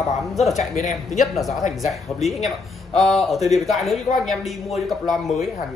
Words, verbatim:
bán rất là chạy bên em. Thứ nhất là giá thành rẻ hợp lý anh em ạ. À, ở thời điểm hiện tại nếu như các anh em đi mua những cặp loa mới hàng